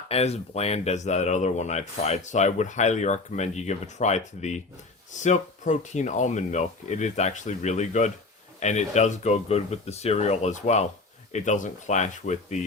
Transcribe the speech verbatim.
as bland as that other one I tried, so I would highly recommend you give a try to the Silk Protein Almond Milk. It is actually really good, and it does go good with the cereal as well. It doesn't clash with the